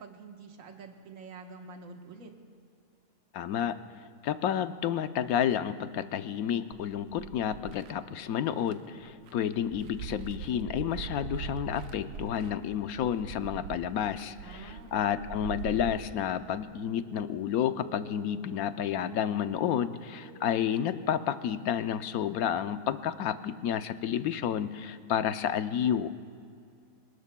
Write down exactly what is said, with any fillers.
pag hindi siya agad pinayagang manood ulit. Tama. Kapag tumatagal ang pagkatahimik o lungkot niya pagkatapos manood, pwedeng ibig sabihin ay masyado siyang naapektuhan ng emosyon sa mga palabas. At ang madalas na pag-init ng ulo kapag hindi pinapayagang manood ay nagpapakita ng sobra ang pagkakapit niya sa telebisyon para sa aliw.